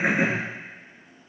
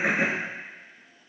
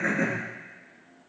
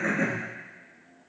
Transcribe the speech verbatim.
(no speech)